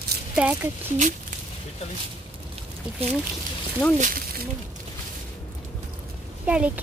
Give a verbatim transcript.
Pega aqui. Fica ali. E vem aqui. Não deixa se mover. E ali que